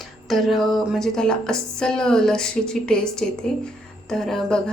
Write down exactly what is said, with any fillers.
तर म्हणजे त्याला अस्सल लस्सीची टेस्ट येते. तर बघा